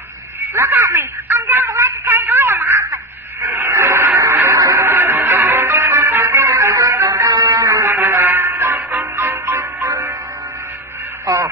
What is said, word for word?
Look at me. I'm Dumbo like the kangaroo. I'm hopping. Oh.